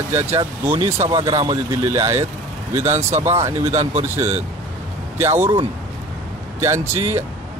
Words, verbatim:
राज्याच्या दोन्ही सभागृहामध्ये दिलेले आहेत, विधानसभा आणि विधान परिषद, त्यावरून त्यांची